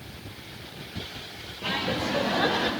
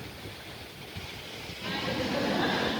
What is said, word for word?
(no speech)